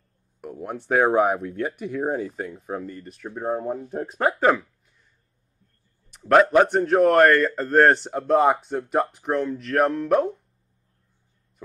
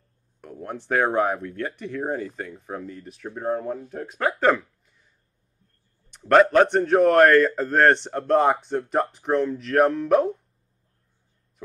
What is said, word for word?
But once they arrive, we've yet to hear anything from the distributor on when to expect them. But let's enjoy this box of Topps Chrome Jumbo.